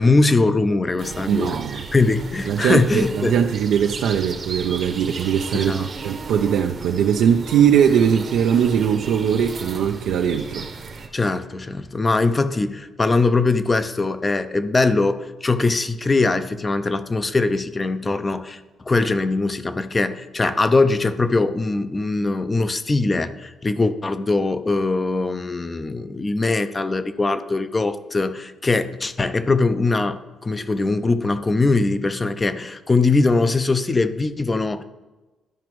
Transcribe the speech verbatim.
musica o rumore questa cosa. No, Quindi la gente, la gente ci deve stare per poterlo capire, ci deve stare da un po' di tempo e deve sentire, deve sentire la musica non solo con le orecchie, ma anche da dentro. certo, certo, ma infatti parlando proprio di questo è, è bello ciò che si crea effettivamente, l'atmosfera che si crea intorno a quel genere di musica, perché cioè, ad oggi c'è proprio un- un- uno stile riguardo ehm, il metal, riguardo il goth, che cioè, è proprio una, come si può dire, un gruppo, una community di persone che condividono lo stesso stile e vivono